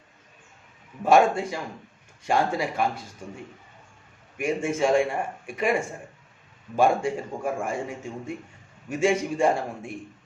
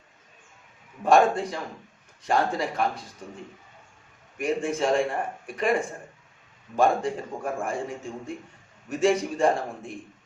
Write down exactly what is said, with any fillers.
భారతదేశం శాంతిని కాంక్షిస్తుంది. పేద దేశాలైనా ఎక్కడైనా సరే భారతదేశానికి ఒక రాజనీతి ఉంది, విదేశీ విధానం ఉంది.